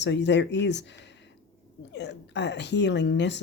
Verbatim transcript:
So there is a healing necessary.